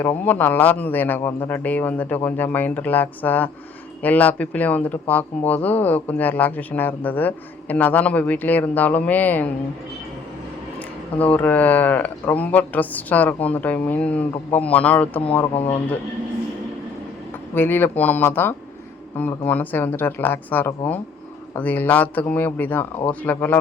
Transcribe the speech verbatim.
ரொம்ப நல்லா இருந்தது. எனக்கு வந்துட்டு டே வந்துட்டு கொஞ்சம் மைண்ட் ரிலாக்ஸாக எல்லா பீப்புளையும் வந்துட்டு பார்க்கும்போது கொஞ்சம் ரிலாக்ஸேஷனாக இருந்தது. என்ன தான் நம்ம வீட்டிலே இருந்தாலுமே அந்த ஒரு ரொம்ப ட்ரெஸ்டாக இருக்கும் அந்த டைம், மீன் ரொம்ப மன அழுத்தமாக இருக்கும். அது வந்து வெளியில் போனோம்னா தான் நம்மளுக்கு மனசே வந்துட்டு ரிலாக்ஸாக இருக்கும். அது எல்லாத்துக்குமே அப்படி தான். ஒரு சில பேர்லாம்